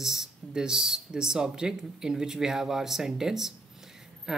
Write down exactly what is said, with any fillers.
this this this object in which we have our sentence.